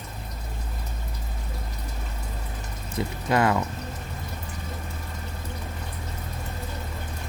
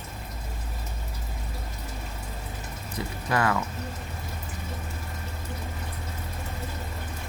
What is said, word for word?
เจ็ดเก้า